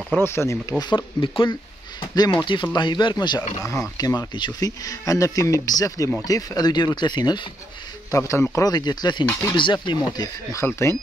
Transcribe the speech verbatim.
الفقرة الثانية متوفر بكل لي موتيف. الله يبارك ما شاء الله. ها كيما راكي تشوفي عندنا فيه بزاف لي موتيف. هادو يديروا ثلاثين ألف. طابة المقروض يدير ثلاثين ألف. فيه بزاف لي موتيف مخلطين.